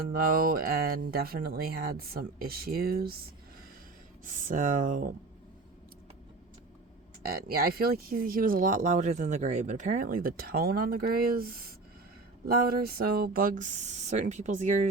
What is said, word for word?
though, and definitely had some issues. So, and yeah, I feel like he, he was a lot louder than the gray, but apparently the tone on the gray is louder, so bugs certain people's ears.